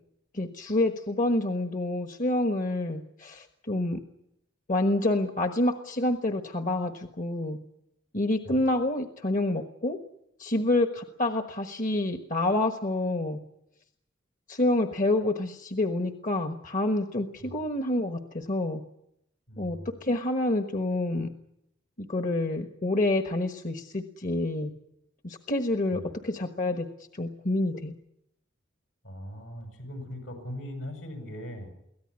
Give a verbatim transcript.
이렇게 주에 두 번 정도 수영을 좀 완전 마지막 시간대로 잡아 가지고 일이 음. 끝나고 저녁 먹고 집을 갔다가 다시 나와서 수영을 배우고 다시 집에 오니까 다음날 좀 음. 피곤한 것 같아서 어 음. 어떻게 하면은 좀 이거를 오래 다닐 수 있을지 좀 스케줄을 음. 어떻게 잡아야 될지 좀 고민이 돼요. 아 지금 그러니까 고민하시는 게